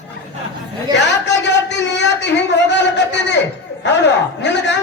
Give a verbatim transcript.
ಯಾಕಾಗಿ ಹೇಳ್ತೀನಿ, ಯಾಕೆ ಹಿಂಗ ಹೋಗಲಕತ್ತಿದಿ? ಹೌದು, ನಿನಗ